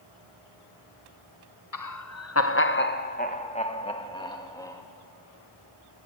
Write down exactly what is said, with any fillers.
(no speech)